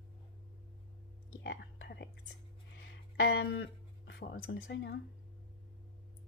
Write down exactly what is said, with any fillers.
Yeah, perfect. Um, I thought I was going to say now.